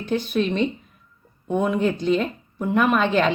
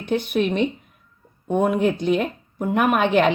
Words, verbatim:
इथे सुई मी ओवून घेतली आहे. पुन्हा मागे आली